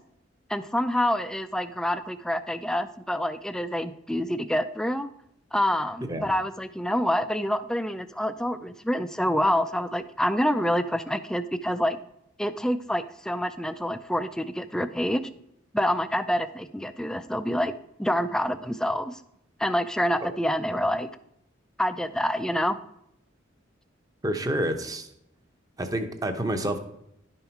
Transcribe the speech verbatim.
and somehow it is like grammatically correct, I guess, but like it is a doozy to get through. Um, yeah. But I was like, you know what? But he, but I mean, it's all, it's all, it's written so well. So I was like, I'm going to really push my kids because like it takes like so much mental like fortitude to get through a page. But I'm like, I bet if they can get through this, they'll be like darn proud of themselves. And like, sure enough, at the end, they were like, I did that, you know? For sure. It's, I think I put myself